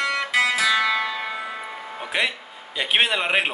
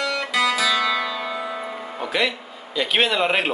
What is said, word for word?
¿Ok? Y aquí viene el arreglo.